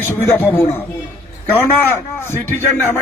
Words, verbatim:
সুবিধা পাবো না, কেননা সিটিজেন